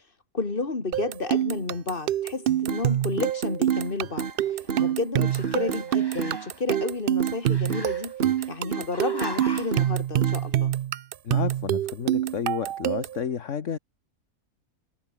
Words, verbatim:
كلهم بجد اجمل من بعض، تحس انهم كولكشن بيكملوا بعض. انا بجد متشكره ليك جدا، متشكره قوي للنصايح الجميله دي، يعني هجربها على كتير النهارده ان شاء الله. العفو، انا في خدمتك في اي وقت لو عايزت اي حاجه.